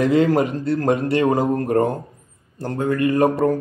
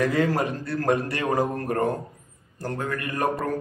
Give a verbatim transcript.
எனவே மருந்து மருந்தே உணவுங்கிறோம். நம்ம வெளியிலலாம் அப்புறம்